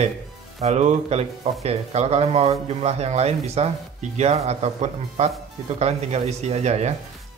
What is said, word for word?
lalu klik OK. Kalau kalian mau jumlah yang lain bisa tiga ataupun empat, itu kalian tinggal isi aja ya.